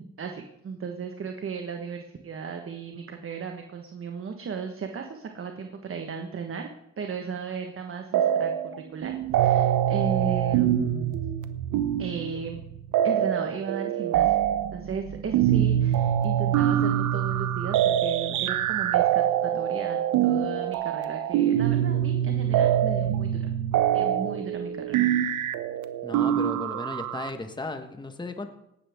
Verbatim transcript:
así. Entonces creo que la universidad y mi carrera me consumió mucho. Si acaso sacaba tiempo para ir a entrenar, pero eso era más extracurricular. Em, eh, Entrenaba, iba al gimnasio. Entonces, eso sí, intentaba hacerlo todos los días porque era como mi escapatoria a toda mi carrera, que la verdad a mí en general me dio muy dura. Me dio muy dura mi carrera. No, pero por lo menos ya está egresada. No sé de cuánto.